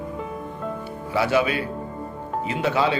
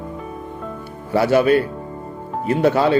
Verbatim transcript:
ராஜாவே, இந்த காலை